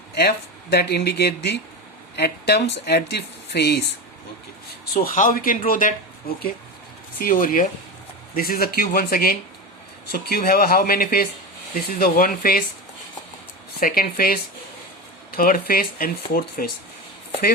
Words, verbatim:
F that indicate the atoms at the face. Okay, so how we can draw that? Okay, see over here, this is the cube once again. So cube have a how many face? This is the one face, second face, third face and fourth face.